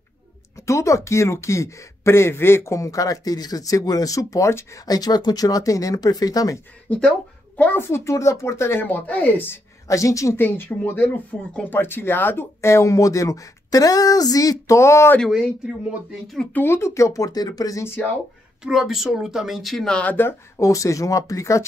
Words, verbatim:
tudo aquilo que prevê como características de segurança e suporte, a gente vai continuar atendendo perfeitamente. Então, qual é o futuro da portaria remota? É esse. A gente entende que o modelo F U I compartilhado é um modelo transitório entre o, entre o tudo, que é o porteiro presencial, para o absolutamente nada, ou seja, um aplicativo.